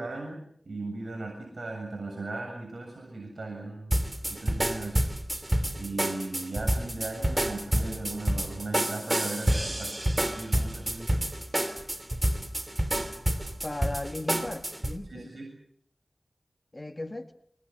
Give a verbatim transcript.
y invito a un artista internacional y todo eso, así que está bien. Y ya a fin de año compré alguna guitarra para ver a ¿Para Linkin Park? Sí, sí, sí. Eh, ¿Qué fecha?